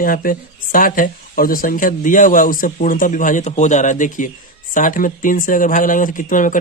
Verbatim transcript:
यहाँ पे साठ है और जो संख्या दिया हुआ है उससे पूर्णतः विभाजित हो जा रहा है। देखिए साठ में तीन से अगर भाग लगाएंगे तो कितने में